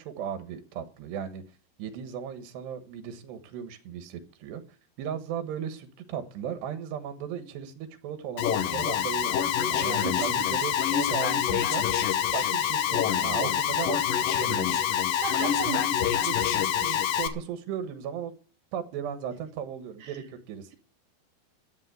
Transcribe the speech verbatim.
çok ağır bir tatlı. Yani yediğin zaman insana midesine oturuyormuş gibi hissettiriyor. Biraz daha böyle sütlü tatlılar. Aynı zamanda da içerisinde çikolata olan tatlılar da yiyebiliyorsunuz. Mesela müşteriye bunu sağlayacaklar. Bakın altında da çikolata sos gördüğüm zaman o tatlıya ben zaten tav oluyorum. Gerek yok gerisi.